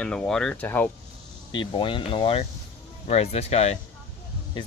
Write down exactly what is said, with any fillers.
in the water to help be buoyant in the water. Whereas this guy, he's